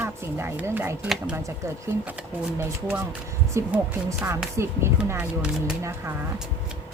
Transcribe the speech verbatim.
สิ่งใดเรื่องใดที่กำลังจะเกิดขึ้นกับคุณในช่วง สิบหกถึงสามสิบ มิถุนายนนี้นะคะ